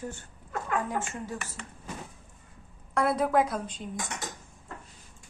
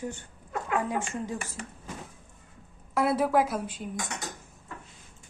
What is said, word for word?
Dur. Annem şunu döksün. Anne dök bakalım şeyimizi.